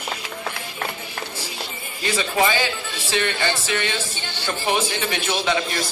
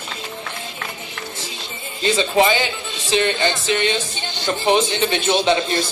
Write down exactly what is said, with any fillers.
He is a quiet ser and serious, composed individual that appears